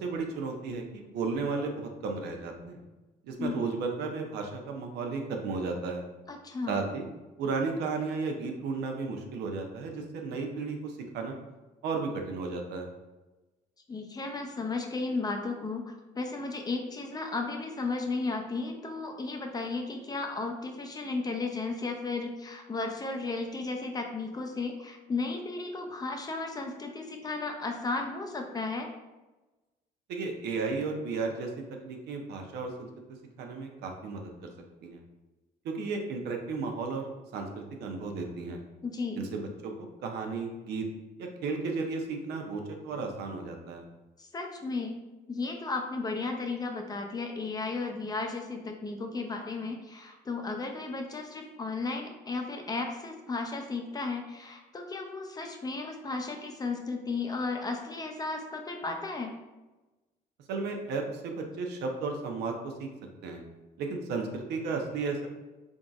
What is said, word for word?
सबसे बड़ी चुनौती है कि बोलने वाले बहुत कम रह जाते हैं, जिसमें रोज़मर्रा में भाषा का माहौल ही खत्म हो जाता है। अच्छा। साथ ही पुरानी कहानियाँ या गीत ढूँढना भी मुश्किल हो जाता है, जिससे नई पीढ़ी को सिखाना और भी कठिन हो जाता है। ठीक है, मैं समझ गई इन बातों को। वैसे मुझे एक चीज़ ना अभी भी समझ नहीं आती, तो ये बताइए कि क्या आर्टिफ़िशियल इंटेलिजेंस या फिर वर्चुअल रियलिटी जैसी तकनीकों से नई पीढ़ी को भाषा और संस्कृति सिखाना आसान हो सकता है? देखिए, एआई और वीआर जैसी तकनीकें भाषा और संस्कृति सिखाने में काफ़ी मदद कर सकती हैं, क्योंकि ये इंटरैक्टिव माहौल और सांस्कृतिक अनुभव देती हैं। जी। इनसे बच्चों को कहानी, गीत या खेल के ज़रिए सीखना रोचक और आसान हो जाता है। सच में! ये तो आपने बढ़िया तरीका बता दिया एआई और वीआर जैसी तकनीकों के बारे में। तो अगर कोई बच्चा सिर्फ ऑनलाइन या फिर ऐप से इस भाषा सीखता है, तो क्या वो सच में उस भाषा की संस्कृति और असली एहसास पकड़ पाता है? असल में ऐप से बच्चे शब्द और संवाद तो सीख सकते हैं, लेकिन संस्कृति का असली